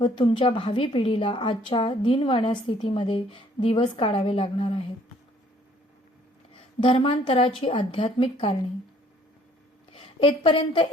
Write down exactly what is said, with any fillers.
व तुमच्या भावी पिढीला आजच्या दीनवाण्या स्थितीमध्ये दिवस काढावे लागणार आहेत. धर्मांतराची आध्यात्मिक कारणे. येथपर्यंत